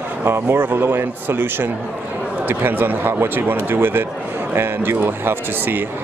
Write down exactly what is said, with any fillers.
Uh, more of a low-end solution, depends on how, what you want to do with it, and you will have to see